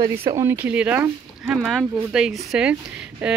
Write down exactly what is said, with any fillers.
ise on iki lira. Hemen burada ise